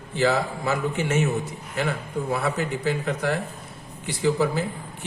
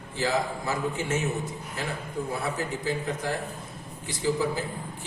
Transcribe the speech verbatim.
या मान लो कि नहीं होती है ना, तो वहाँ पे डिपेंड करता है किसके ऊपर में